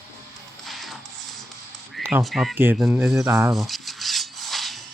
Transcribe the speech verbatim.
เอ้าอัปเกรดเป็น เอส เอส อาร์ เหรอ